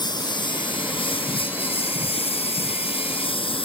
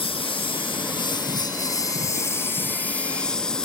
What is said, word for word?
(no speech)